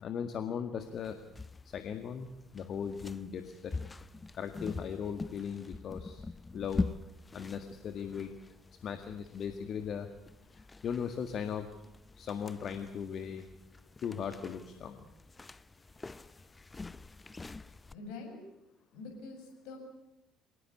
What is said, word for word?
And when someone does the second one, the whole team gets that corrective high roll feeling because love, unnecessary weight smashing is basically the universal sign of someone trying to way too hard to look strong. right? Because the